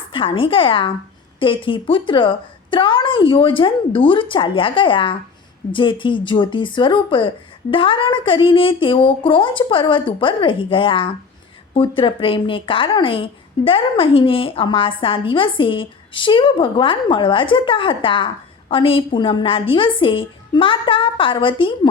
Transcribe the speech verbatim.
સ્થાને ગયા. તેથી પુત્ર ત્રણ યોજન દૂર ચાલ્યા ગયા, જેથી જ્યોતિ સ્વરૂપ ધારણ કરીને તેઓ ક્રોંચ પર્વત ઉપર રહી ગયા. પુત્ર પ્રેમને કારણે દર મહિને અમાસના દિવસે શિવ ભગવાન મળવા જતા હતા અને પૂનમના દિવસે માતા પાર્વતી